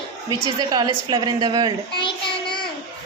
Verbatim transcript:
Which is the tallest flower in the world? Titanium.